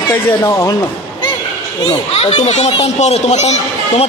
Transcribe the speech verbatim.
এই যে নাও এখন তোমার তোমার টান পরে তোমার টান তোমার